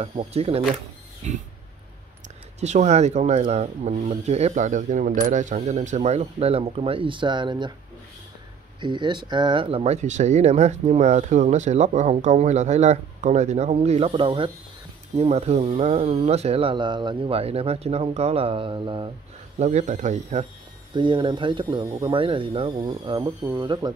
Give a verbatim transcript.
một chiếc anh em nha. Chiếc số hai thì con này là mình mình chưa ép lại được cho nên mình để đây sẵn cho anh em xem máy luôn. Đây là một cái máy i ét a anh em nha. i ét a là máy Thụy Sĩ anh em ha, nhưng mà thường nó sẽ lắp ở Hồng Kông hay là Thái Lan. Con này thì nó không ghi lắp ở đâu hết, nhưng mà thường nó nó sẽ là là là như vậy anh em ha, chứ nó không có là là lắp ghép tại Thụy ha. Tuy nhiên anh em thấy chất lượng của cái máy này thì nó cũng ở mức rất là